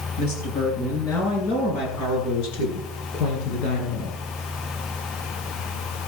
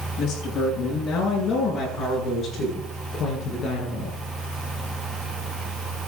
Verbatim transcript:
Mister Bergman, now I know where my power goes to, pointing to the dynamo.